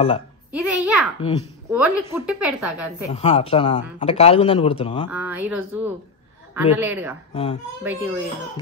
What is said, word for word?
ఇది అయ్యా ఓన్లీ కుట్టి పెడతా అంతే. అట్లానా? అంటే కాలుగుందని కుడుతున్నావు. ఈ రోజు అనలేడుగా బయటికి పోయాడు.